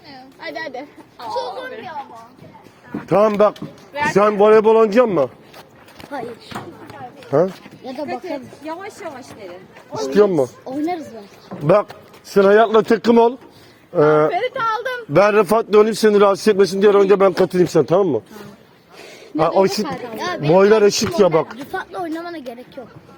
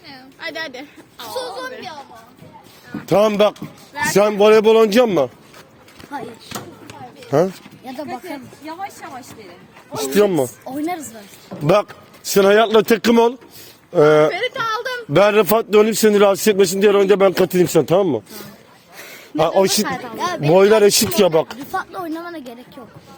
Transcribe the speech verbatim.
Hadi hadi. Sözüm bir ama. Tamam bak. Sen voleybol oynayacak mısın? Hayır. He? Ya da bakalım. Yavaş yavaş verin. İstiyor musun? Oynarız ben. Bak sen Hayat'la takım ol. Ee, Ferit aldım. Ben Rıfat'la oynayayım, seni rahatsız etmesin diye önce ben katılayım sana, tamam mı? Ha, o eşit, boylar eşit ya bak. Rıfat'la oynamana gerek yok.